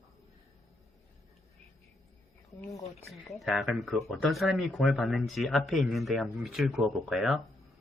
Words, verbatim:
먹는 것 같은데? 자, 그럼 그 어떤 사람이 공을 받는지 앞에 있는데 한번 밑줄 그어볼까요?